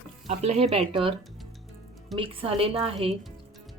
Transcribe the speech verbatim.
आपलं हे batter mix झालेलं आहे.